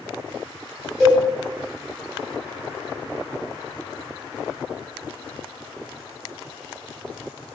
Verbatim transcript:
(no speech)